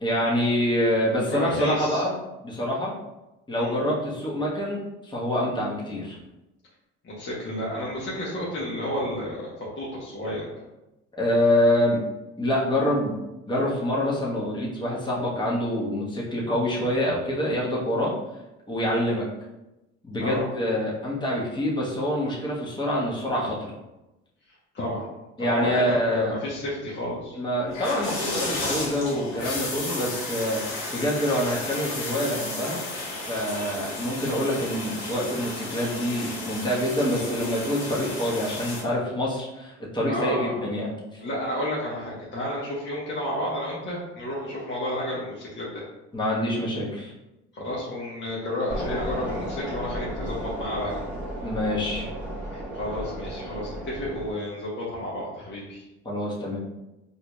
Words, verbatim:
يعني آه، بس انا بصراحه بمقاس. بقى بصراحه لو جربت السوق مكن فهو امتع بكتير. موتوسيكل، لا انا الموتوسيكل سوقت اللي هو الفطوطه الصغير ده. أه لا، جرب جرب في مره مثلا لو لقيت واحد صاحبك عنده موتوسيكل قوي شويه او كده ياخدك وراه ويعلمك. بجد اه آه، امتع بكتير، بس هو المشكله في السرعه ان السرعه خطره. طبعا. طبعا يعني هي ما ما آه، فيش سيفتي خالص. ما طبعا مفيش سيفتي في الحوار ده والكلام ده كله، بس آه، بجد لو انا هتكلم في هوايه بحبها فممكن اقول لك ان سواقه الموتوسيكلات دي ممتعه جدا، بس لما يكون الطريق فاضي، عشان انت عارف في مصر الطريق سيء جدا اه يعني. لا انا اقول لك على حاجه، تعال نشوف يوم كده مع بعض انا وانت، نروح نشوف موضوع العجل والموتوسيكلات ده. ما عنديش مشاكل. خلاص ونجرب، خلينا نجرب الموتوسيكل وانا خليك تظبط معايا العجل. ماشي. خلاص ماشي، خلاص نتفق ونظبطها مع بعض حبيبي. خلاص تمام.